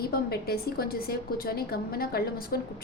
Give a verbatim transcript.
దీపం పెట్టేసి కొంచెంసేపు కూర్చొని గమ్మున కళ్ళు మూసుకొని